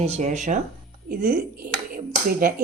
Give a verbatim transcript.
ശേഷം ഇത് പിന്നെ